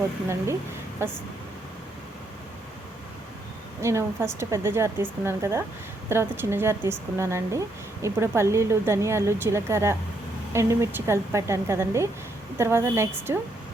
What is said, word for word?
అవుతుందండి. ఫస్ట్ నేను ఫస్ట్ పెద్ద జార్ తీసుకున్నాను కదా, తర్వాత చిన్న జార్ తీసుకున్నానండి. ఇప్పుడు పల్లీలు, ధనియాలు, జీలకర్ర, ఎండుమిర్చి కలిపి పెట్టాను కదండి. తర్వాత నెక్స్ట్